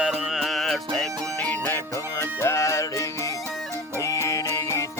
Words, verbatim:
સાહેબની નેઠમાં ચાડી